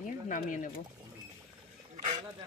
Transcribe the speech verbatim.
নামিয়ে নেব।